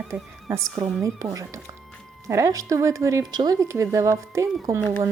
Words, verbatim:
на скромний пожиток. Решту витворів чоловік віддавав тим, кому вони